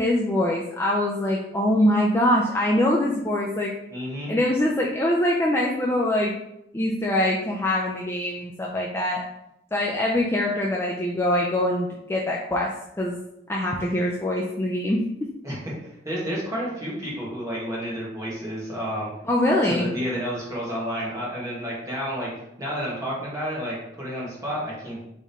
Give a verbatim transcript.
his voice, I was like, oh my gosh, I know this voice. Like, mm-hmm. and it was just like, it was like a nice little like Easter egg to have in the game and stuff like that. So I, every character that I do go, I go and get that quest because I have to hear his voice in the game. there's there's quite a few people who like lend in their voices. Um, oh really? To the, yeah, the Elder Scrolls Online, uh, and then like now, like now that I'm talking about it, like putting on the spot, I can't